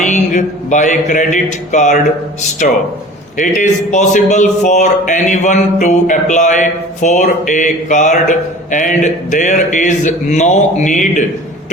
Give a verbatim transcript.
buying by credit card store. It is possible for anyone to apply for a card and there is no need